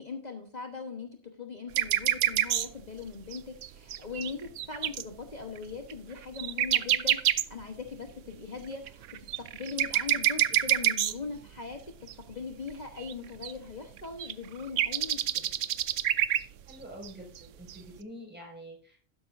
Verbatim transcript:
امتى المساعده، وان انت بتطلبي امتى من جوزك ان هو ياخد باله من بنتك، وان انت فعلا تظبطي اولوياتك. دي حاجه مهمه جدا. انا عايزاكي بس تبقي هاديه وتستقبلي، ويبقى عندك جزء كده من المرونه في حياتك تستقبلي بيها اي متغير هيحصل بدون اي مشكله. حلو قوي جدا. انت اديتيني يعني